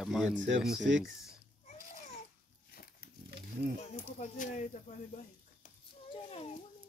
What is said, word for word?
eight seven six.